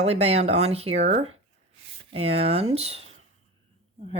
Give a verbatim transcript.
belly band on here, and